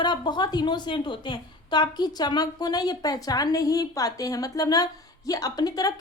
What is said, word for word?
और आप बहुत इनोसेंट होते हैं तो आपकी चमक को ना ये पहचान नहीं पाते हैं, मतलब ना ये अपनी तरफ